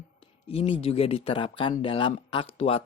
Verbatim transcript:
Ini juga diterapkan dalam aktuator